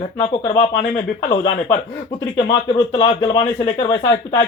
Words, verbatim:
घटना को करवा पाने में विफल हो जाने पर पुत्री के मां के विरुद्ध तलाक दिलवाने से लेकर वैसा पिता